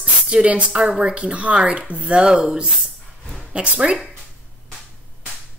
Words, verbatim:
students are working hard. Those. Next word.